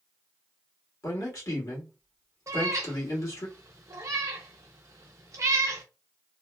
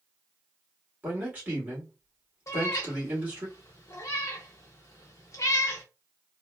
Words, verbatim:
By next evening, thanks to the industry